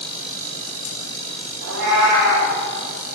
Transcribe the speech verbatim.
(no speech)